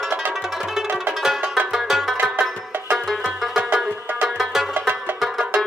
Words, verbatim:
(no speech)